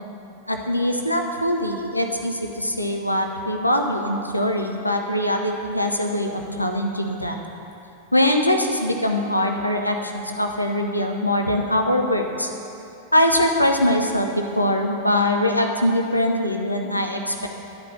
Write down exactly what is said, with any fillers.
At least not fully. It's easy to say what we value in theory, but reality has a way of challenging that. When justice become hard, our actions often reveal more than our words. I surprise myself before by reacting differently than I expect.